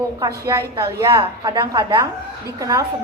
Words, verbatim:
Cassia Italia, kadang-kadang dikenal sebagai